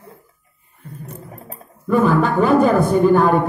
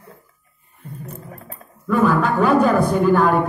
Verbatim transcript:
Nu mantap wajar Sayyidina Ali